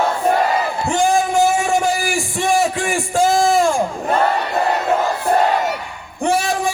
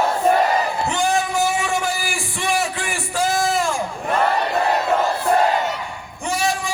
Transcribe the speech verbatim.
Buang mau